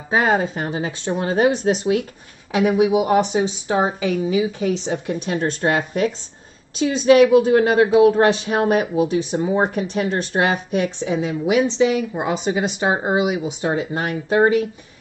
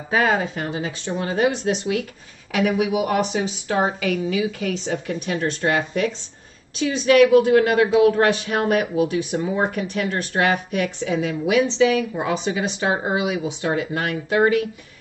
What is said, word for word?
that. I found an extra one of those this week. And then we will also start a new case of Contenders draft picks. Tuesday, we'll do another Gold Rush helmet. We'll do some more Contenders draft picks. And then Wednesday, we're also going to start early. We'll start at nine thirty.